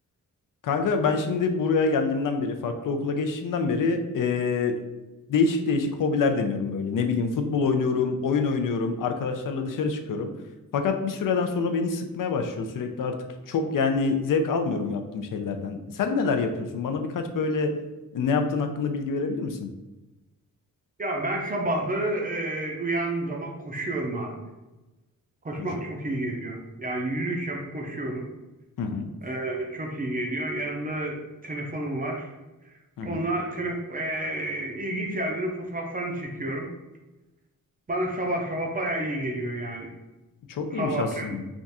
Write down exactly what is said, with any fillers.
Kanka ben şimdi buraya geldiğimden beri, farklı okula geçtiğimden beri eee, değişik değişik hobiler deniyorum böyle. Ne bileyim futbol oynuyorum, oyun oynuyorum, arkadaşlarla dışarı çıkıyorum. Fakat bir süreden sonra beni sıkmaya başlıyor sürekli artık. Çok yani zevk almıyorum yaptığım şeylerden. Sen neler yapıyorsun? Bana birkaç böyle ne yaptığın hakkında bilgi verebilir misin? Ya ben sabahları e, uyandığım zaman koşuyorum abi. Koşmak çok iyi geliyor. Yani yürüyüş yapıp koşuyorum. Hı hı. E, çok iyi geliyor. Yanımda telefonum var. Hı hı. Ona tele, e, ilginç yerlerin fotoğraflarını çekiyorum. Bana sabah sabah bayağı iyi geliyor yani. Çok iyiymiş Kahvaltı. aslında.